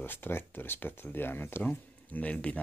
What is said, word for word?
stretto rispetto al diametro nel binario